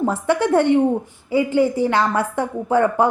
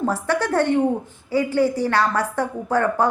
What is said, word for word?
મસ્તક ધર્યું એટલે તેના મસ્તક ઉપર પગ